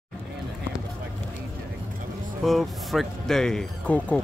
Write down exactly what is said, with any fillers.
Perfect day. Cool, cool.